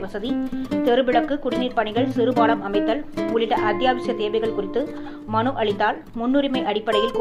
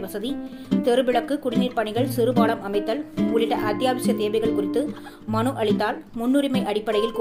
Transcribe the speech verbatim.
வசதி, தெருவிளக்கு, குடிநீர் பணிகள், சிறுபாலம் அமைத்தல் உள்ளிட்ட அத்தியாவசிய தேவைகள் குறித்து மனு அளித்தால் முன்னுரிமை அடிப்படையில்